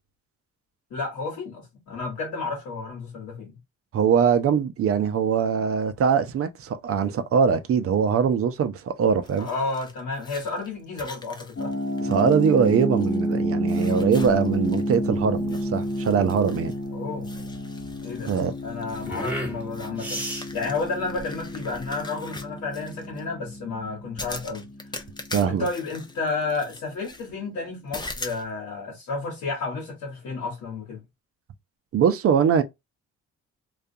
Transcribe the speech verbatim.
لا هو فين اصلا؟ انا بجد ما اعرفش هو هرم زوسر ده فين. هو جنب يعني هو، تع... سمعت سق... عن سقارة أكيد، هو هرم زوسر بسقارة فاهم. اه تمام، هي سقارة دي في الجيزة برضه اعتقد صح؟ سقارة دي قريبة من، يعني هي قريبة من منطقة الهرم نفسها، شارع الهرم يعني. اوه، ايه ده؟ آه. انا ما اعرفش الموضوع ده عامة. يعني هو ده اللي انا بكلمك فيه بقى، ان انا رغم ان انا فعليا ساكن هنا بس ما كنتش عارف قوي. فاهمك. طيب انت سافرت فين تاني في مصر؟ آه، سفر سياحة ونفسك تسافر فين اصلا وكده؟ بص هو أنا